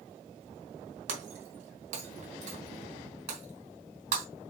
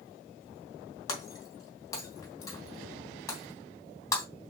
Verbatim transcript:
(no speech)